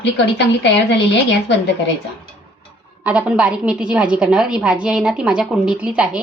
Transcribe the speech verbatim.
आपली कढी चांगली तयार झालेली आहे. गॅस बंद करायचा. आता आपण बारीक मेथीची भाजी करणार. ही भाजी आहे ना ती माझ्या कुंडीतलीच आहे.